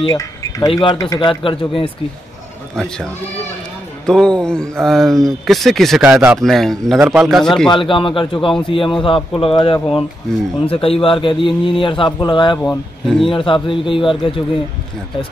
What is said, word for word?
कई बार तो शिकायत कर चुके हैं इसकी। अच्छा, तो किससे की शिकायत आपने? नगर पालिका से? नगर पालिका में कर चुका हूँ, सीएमओ साहब को लगाया फोन, उनसे कई बार कह दिए, इंजीनियर साहब को लगाया फोन, इंजीनियर साहब से भी कई बार कह चुके हैं।